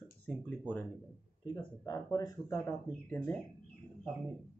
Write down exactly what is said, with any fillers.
Simply পরে নেবেন, ঠিক আছে। তারপরে সুতাটা আপনি টেনে আপনি